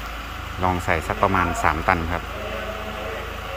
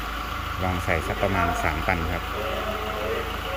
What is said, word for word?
ลองใส่สักประมาณสามตันครับ